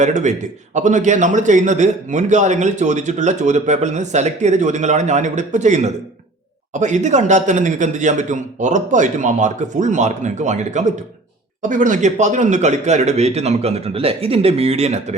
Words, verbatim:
പേരുടെ വെയിറ്റ്. അപ്പോൾ നോക്കിയാൽ നമ്മൾ ചെയ്യുന്നത് മുൻകാലങ്ങളിൽ ചോദിച്ചിട്ടുള്ള ചോദ്യപേപ്പറിൽ നിന്ന് സെലക്ട് ചെയ്ത ചോദ്യങ്ങളാണ് ഞാനിവിടെ ഇപ്പോൾ ചെയ്യുന്നത്. അപ്പോൾ ഇത് കണ്ടാൽ തന്നെ നിങ്ങൾക്ക് എന്ത് ചെയ്യാൻ പറ്റും? ഉറപ്പായിട്ടും ആ മാർക്ക് ഫുൾ മാർക്ക് നിങ്ങൾക്ക് വാങ്ങിയെടുക്കാൻ പറ്റും. അപ്പോൾ ഇവിടെ നോക്കിയാൽ പതിനൊന്ന് കളിക്കാരുടെ വെയിറ്റ് നമുക്ക് വന്നിട്ടുണ്ട് അല്ലേ. ഇതിന്റെ മീഡിയൻ എത്ര?